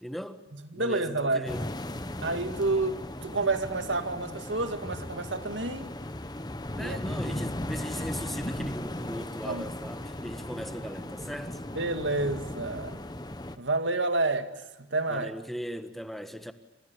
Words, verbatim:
Entendeu? Beleza, Beleza live. Aí tu, tu conversa, conversar com algumas pessoas, eu começo a conversar também. É, não, a gente vê se a gente ressuscita aquele grupo virtual do WhatsApp e a gente conversa com a galera, tá certo? Beleza. Valeu, Alex. Até mais. Valeu, meu querido. Até mais. Tchau, tchau.